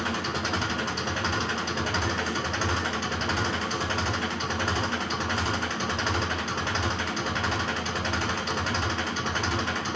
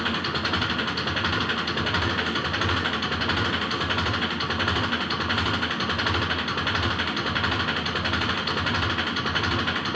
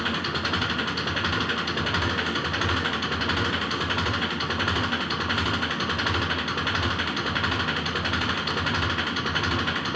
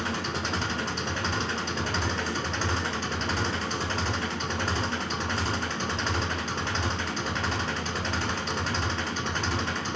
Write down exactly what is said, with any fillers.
(no speech)